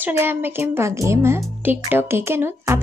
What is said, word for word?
චිත්‍ර ගෑම් එකෙන් වගේම TikTok එකෙනුත්